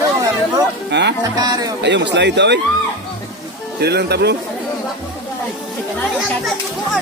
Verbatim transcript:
Ha? Ayaw, mas layo ito eh. Sila lang ta bro.